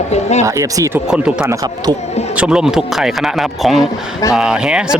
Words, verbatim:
เอฟซีทุกคนทุกท่านนะครับทุกชมรมทุกไข่คณะนะครับของแฮส